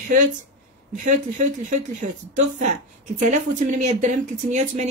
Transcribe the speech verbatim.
الحوت الحوت الحوت الحوت الحوت الضفة ثلاثة آلاف وثمنمية درهم ثلاثمية وثمانين